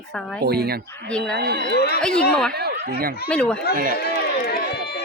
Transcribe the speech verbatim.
ซ้ายโอ้ยิงยังยิงแล้วยิงเอ้ยยิงมาวะยิงยังไม่รู้อะนั่นแหละ